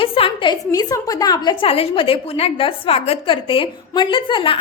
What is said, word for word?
सांगतेच मी संपदा आपल्या चॅलेंजमध्ये पुन्हा एकदा स्वागत करते. म्हटलं चला